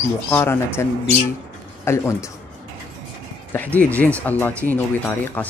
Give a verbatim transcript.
مقارنة بالأنثى. تحديد جنس اللاتينو بطريقة